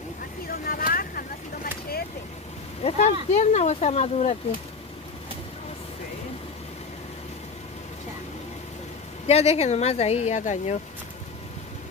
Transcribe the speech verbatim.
Ha sido navaja, no ha sido machete. ¿Esa ah. tierna o esa madura aquí? No sé. Ya, ya deje nomás ahí, ya dañó.